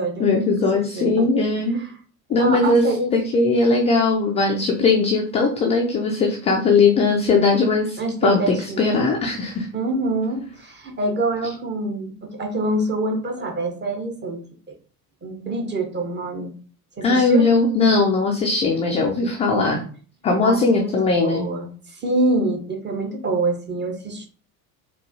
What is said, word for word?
O episódio, sim, é. Não, mas A, a esse série daqui é legal, vale, te prendia tanto, né, que você ficava ali na ansiedade, mas é pô, tem que expectativa. esperar. Uhum. É igual ela com. A que lançou o ano passado, é série recente. Bridgerton, o nome. Você Ah, eu já. assistiu? Não, não assisti, mas já ouvi falar. Nossa, é Famosinha muito também, né? boa. Sim, e foi muito boa, assim. Eu assisti